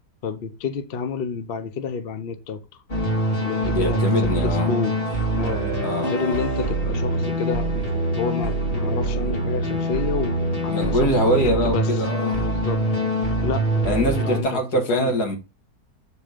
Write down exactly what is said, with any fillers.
فبيبتدي التعامل اللي بعد كده هيبقى على النت أكتر، هتبتدي هتمسك بيعتمدني اه. فيسبوك. آه، اه. غير إن أنت تبقى شخص كده هو ما ما يعرفش عنك حاجة خلفية وعامل مجهول صفحة على الهوية النت بقى وكده بس. اه. بالظبط. لا، يعني الناس بترتاح عندك اكتر فعلا لما